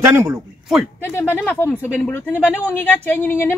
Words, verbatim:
tani mbolo foyi tende mbane mafo muso beni mbolo tende mbane wongiga chenyi ni nyene